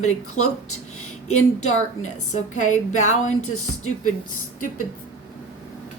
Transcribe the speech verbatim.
But cloaked in darkness, okay, bowing to stupid, stupid